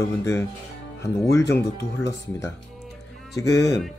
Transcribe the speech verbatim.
여러분들 한 오 일 정도 또 흘렀습니다. 지금